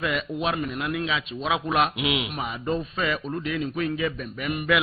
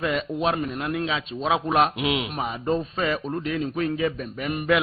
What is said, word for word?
fɛ war minɛ na ni k'a ci warakula ma dɔw fɛ olu de ye nin ko in kɛ bɛnbɛn bɛɛ